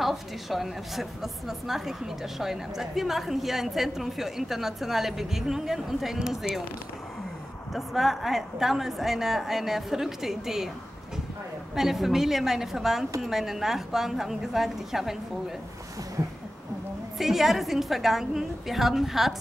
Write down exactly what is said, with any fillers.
Auf die Scheune. Was, was mache ich mit der Scheune? Wir machen hier ein Zentrum für internationale Begegnungen und ein Museum. Das war ein, damals eine, eine verrückte Idee. Meine Familie, meine Verwandten, meine Nachbarn haben gesagt, ich habe einen Vogel. Zehn Jahre sind vergangen, wir haben hart